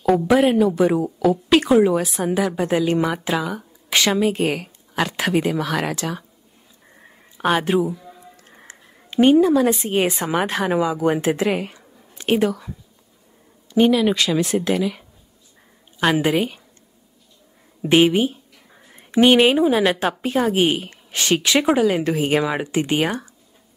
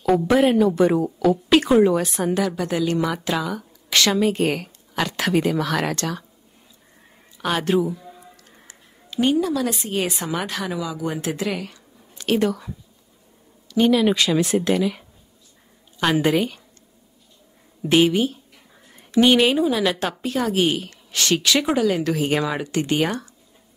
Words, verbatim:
ಒಬ್ಬರನ್ನೊಬ್ಬರು ಒಪ್ಪಿಕೊಳ್ಳುವ ಸಂದರ್ಭದಲ್ಲಿ ಮಾತ್ರ ಕ್ಷಮೆಗೆ ಅರ್ಥವಿದೆ ಮಹಾರಾಜ. ಆದರೂ ನಿನ್ನ ಮನಸ್ಸಿಗೆ ಸಮಾಧಾನವಾಗುವಂತಿದ್ರೆ ಇದು ನಿನ್ನನ್ನು ಕ್ಷಮಿಸಿದ್ದೇನೆ. ಅಂದರೆ ದೇವಿ, ನೀನೇನು ನನ್ನ ತಪ್ಪಿಗಾಗಿ ಶಿಕ್ಷೆ ಕೊಡಲೆಂದು ಹೀಗೆ ಮಾಡುತ್ತಿದ್ದೀಯಾ?